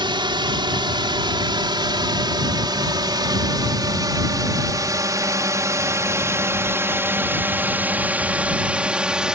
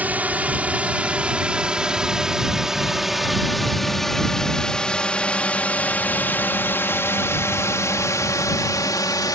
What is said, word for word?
(no speech)